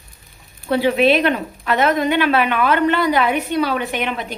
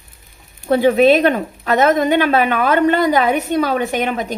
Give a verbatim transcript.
கொஞ்சம் வேகணும். அதாவது வந்து நம்ம நார்மலாக அந்த அரிசி மாவில் செய்கிறோம் பார்த்தீங்கன்னா